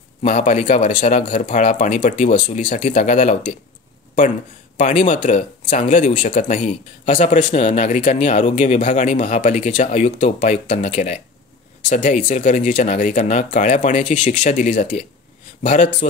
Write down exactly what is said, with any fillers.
महापालिका वर्षाला घरफाळा पाणीपट्टी वसुलीसाठी तगादा लावते, पण पाणी मात्र चांगलं देऊ शकत नाही असा प्रश्न नागरिकांनी आरोग्य विभाग आणि महापालिकेच्या आयुक्त उपायुक्तांना केलाय। सध्या इचलकरंजीच्या नागरिकांना काळ्या पाण्याची शिक्षा दिली जाते। भारत